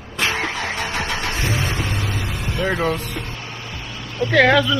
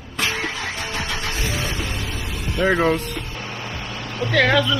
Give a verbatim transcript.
There it goes. Okay, it has been